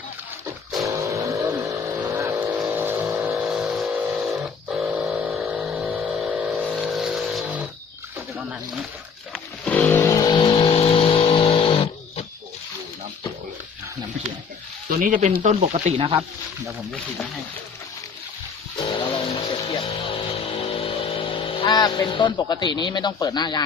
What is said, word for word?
จะประมาณนี้น้ำเขียวเลยน้ำเขียวตัวนี้จะเป็นต้นปกตินะครับเดี๋ยวผมจะฉีดมาให้เดี๋ยวเราลองมาเปรียบเทียบถ้าเป็นต้นปกตินี้ไม่ต้องเปิดหน้ายาง